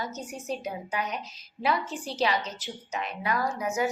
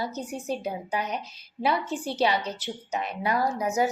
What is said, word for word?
ना किसी से डरता है, ना किसी के आगे झुकता है, ना नज़र